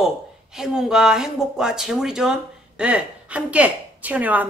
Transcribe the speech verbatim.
행운과 행복과 재물이 좀 예, 함께 채연이와 함께